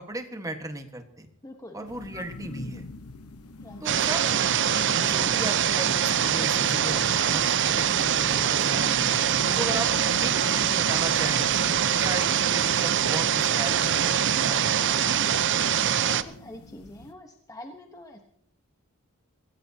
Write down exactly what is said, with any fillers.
कपड़े फिर मैटर नहीं करते बिल्कुल। और वो रियलिटी भी है। तो राइट। अच्छा जो भी आपकी लाइफ एक्सपीरियंसेस हुए हैं ना, तो अगर आप एक चीज़ बताना चाहें कि क्या एक चीज़ मतलब बहुत स्टाइल में है तो क्या है? बहुत सारी चीज़ें हैं और स्टाइल में तो